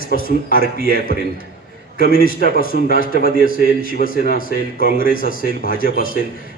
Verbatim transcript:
पासून आरपीआय पर्यंत, कम्युनिस्टापासून राष्ट्रवादी असेल, शिवसेना असेल, काँग्रेस असेल, भाजप असेल,